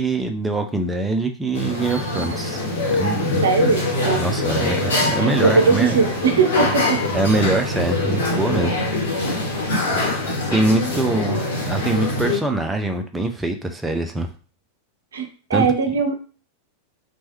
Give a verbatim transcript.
The Walking Dead que Game of Thrones. É, nossa, é, é melhor, é melhor. É a melhor série, muito boa mesmo. Tem muito. Ela tem muito personagem, muito bem feita a série, assim. É, Tanto. teve um.